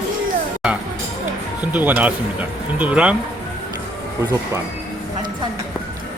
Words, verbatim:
자, 순두부가 나왔습니다. 순두부랑 돌솥밥. 반찬.